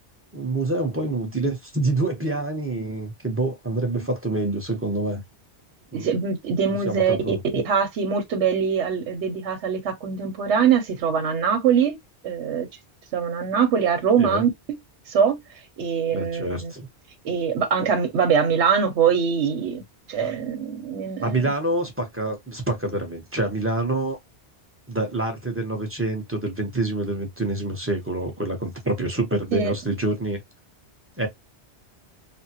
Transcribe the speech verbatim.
Un museo un po' inutile, di due piani, che boh, andrebbe fatto meglio secondo me. Se- Dei Non siamo musei proprio... dedicati, molto belli, al- dedicati all'età contemporanea si trovano a Napoli, eh, ci si trovano a Napoli, a Sì, Roma eh, anche, so, Beh, e, certo. e anche a, Mi- vabbè, a Milano poi, cioè, A in- Milano spacca, spacca veramente, cioè a Milano da- l'arte del Novecento, del ventesimo e del ventunesimo secolo, quella con- proprio super dei sì. nostri giorni, è